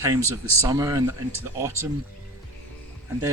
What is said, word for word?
times of the summer and into the autumn.